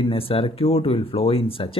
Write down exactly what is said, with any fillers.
in a circuit will flow in such a